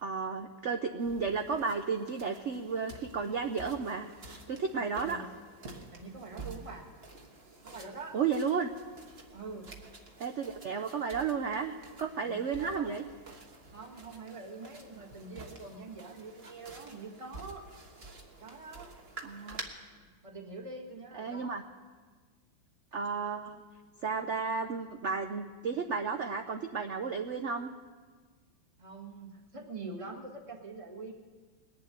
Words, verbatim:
Ờ, rồi thì, vậy là có bài Tiền Chỉ Đẹp khi khi còn dang dở không bà? Tôi thích bài đó đó. Hình như có bài đó luôn bà. Có bài đó đó. Ủa vậy luôn? Ừ. Ê, tôi kẹo mà có bài đó luôn hả? Có phải Lệ Quyên hát không vậy? Không, không phải Lệ Quyên hát, mà Tình Chỉ Đẹp còn dang dở thì tôi nghe đó, hình như có. Có đó. À. Và tìm hiểu đi, tôi nhớ. Ê, nhưng mà Ờ, sao ta, bà chỉ thích bài đó thôi hả? Còn thích bài nào của Lệ Quyên không? Không, thích nhiều lắm, tôi thích ca sĩ Lệ Quyên.